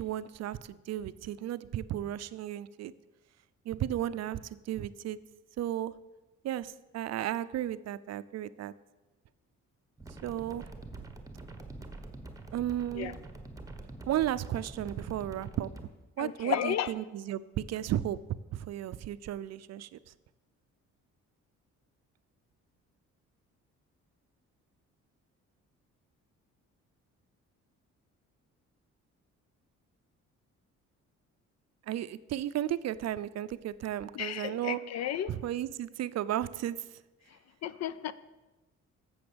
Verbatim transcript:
the one to have to deal with it, not the people rushing you into it. You'll be the one that have to deal with it. So yes, I, I I agree with that. I agree with that. So um Yeah. one last question before we wrap up. What what do you Okay. think is your biggest hope for your future relationships? Are you, ta- you can take your time. You can take your time because I know Okay. for you to think about it.